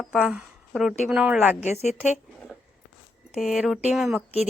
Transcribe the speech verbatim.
ਆਪਾਂ ਰੋਟੀ ਬਣਾਉਣ ਲੱਗ ਗਏ ਸੀ ਇੱਥੇ। ਤੇ ਰੋਟੀ मैं मक्की